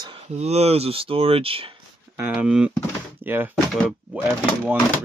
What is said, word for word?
loads of storage. Um, yeah, for whatever you want.